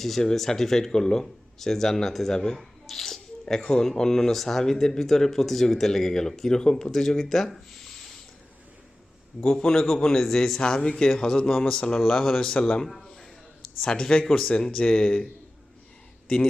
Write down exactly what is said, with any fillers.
হিসেবে সার্টিফাইড করলো, সে জান্নাতে যাবে। এখন অন্যান্য সাহাবীদের ভিতরে প্রতিযোগিতা লেগে গেল। কীরকম প্রতিযোগিতা? গোপনে গোপনে যে সাহাবীকে হযরত মুহাম্মদ সাল্লাল্লাহু আলাইহি ওয়াসাল্লাম সার্টিফাই করছেন যে তিনি